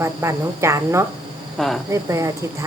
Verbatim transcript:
วัดบ้านน้องจานเนาะได้ไปอธิษฐาน